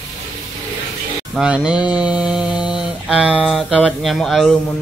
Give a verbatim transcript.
Nah ini uh, kawat nyamuk alumun